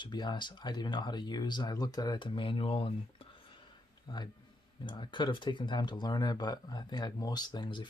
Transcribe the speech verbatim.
to be honest, I didn't even know how to use. I looked at it at the manual, and I, you know, I could have taken time to learn it, but I think like most things, if